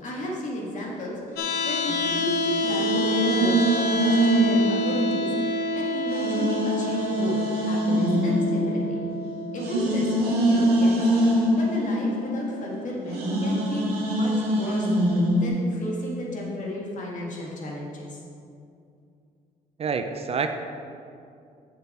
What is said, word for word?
I have seen examples where people choose to plan for the purpose of trusting their abilities and eventually achieve both happiness and stability. It is risky, yes, but a life without fulfillment can feel much worse than facing the temporary financial challenges. Yeah, exactly.